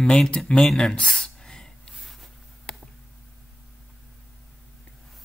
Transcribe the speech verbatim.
maintenance.